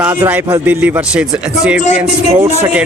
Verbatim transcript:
Raj Rifle Delhi versus Champion Sports Academy.